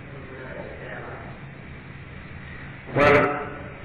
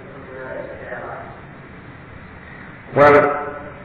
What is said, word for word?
Well,